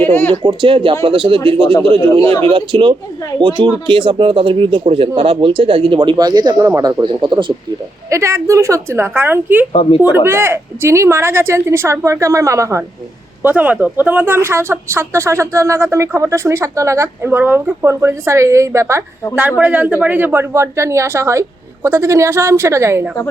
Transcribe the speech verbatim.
এটা অভিযোগ করছে যে আপনাদের সাথে দীর্ঘদিন ধরে জমি নিয়ে বিবাদ ছিল, প্রচুর কেস আপনারা তাদের বিরুদ্ধে করেছেন। তারা বলছে যে আজকে যে বডি পাওয়া গেছে আপনারা মার্ডার করেছেন, কতটা সত্যি এটা? এটা একদমই সত্যি না। কারণ কি, পূর্বে যিনি মারা গেছেন তিনি সম্পর্কে আমার মামা হন। প্রথমত প্রথমত আমি সাতটা সাড়ে সাতটা নাগাদ আমি খবরটা শুনি, সাতটা নাগাদ আমি বড়বাবুকে ফোন করেছি, স্যার এই ব্যাপার। তারপরে জানতে পারি যে বডিটা নিয়ে আসা হয়, কোথা থেকে নিয়ে আসা হয় আমি সেটা জানি না।